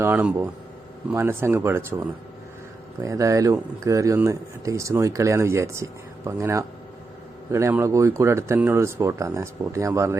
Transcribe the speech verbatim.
കാണുമ്പോൾ മനസ്സങ്ങ് പടച്ചു പോന്നു. അപ്പോൾ ഏതായാലും കയറി ഒന്ന് ടേസ്റ്റ് നോക്കിക്കളയാന്ന് വിചാരിച്ച്. അപ്പോൾ അങ്ങനെ ഇവിടെ നമ്മളെ കോഴിക്കോട് അടുത്ത് തന്നെയുള്ളൊരു സ്പോട്ടാണ്. സ്പോട്ട് ഞാൻ പറഞ്ഞ